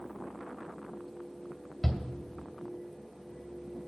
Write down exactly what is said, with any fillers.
(no speech)